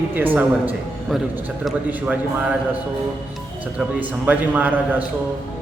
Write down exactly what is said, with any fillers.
इतिहासावरचे छत्रपती शिवाजी महाराज असो, छत्रपती संभाजी महाराज असो,